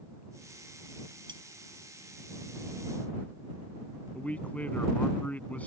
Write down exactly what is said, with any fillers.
A week later, Marguerite was